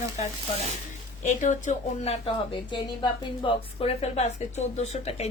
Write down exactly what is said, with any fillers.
কাজ করা। এটা হচ্ছে ওড়নাটা হবে, জেনি বাপিন বক্স করে ফেলবে আজকে চোদ্দশো টাকায়